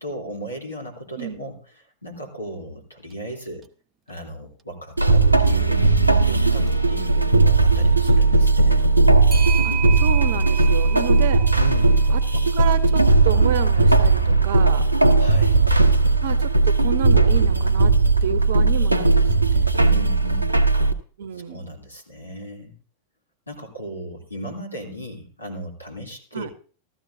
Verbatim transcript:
と思えるようなことうん。でも、なんかこう、とりあえず、あの、分かったっていう風に言っておくかっていう部分もあったりもするんですね。あ、そうなんですよ。なので、うん。後からちょっとモヤモヤしたりとか、はい。まあ、ちょっとこんなのいいのかなっていう不安にもなるんですよね。うんうん。うん。そうなんですね。なんかこう、今までにあの、試しはい。て